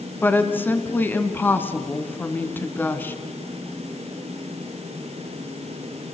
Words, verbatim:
but it's simply impossible for me to gush.